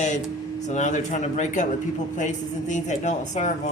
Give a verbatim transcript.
So now they're trying to break up with people, places, and things that don't serve them.